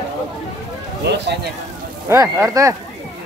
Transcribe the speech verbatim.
Eh, R T.